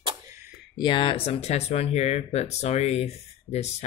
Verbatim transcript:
Yeah, some test run here, but sorry if this